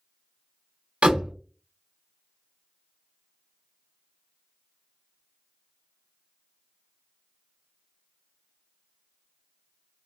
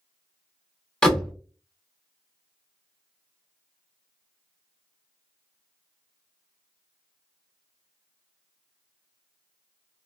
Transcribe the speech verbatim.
(no speech)